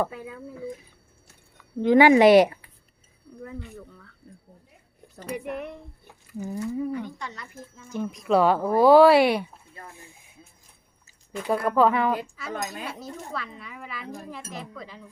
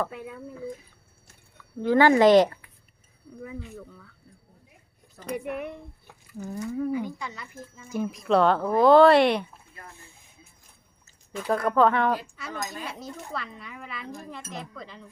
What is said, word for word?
ไปแล้วไม่รู้อยู่นั่นแหละว่าในหลงวะเด็ดเด้อันนี้ตัดน้ำพริกนะกินพริกเหรอโอ้ยเดี๋ยวก็กระเพาะเฮาอร่อยไหมแบบนี้ทุกวันนะเวลาที่เนี่ยเจ๊เปิดอนุ